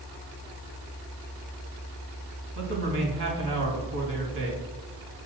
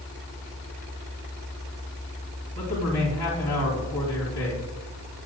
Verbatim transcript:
Let them remain half an hour before they are baked.